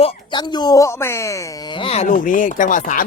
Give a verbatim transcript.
ยังอยู่แหมลูกนี้จังหวะสาม